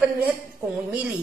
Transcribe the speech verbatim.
分裂公米里。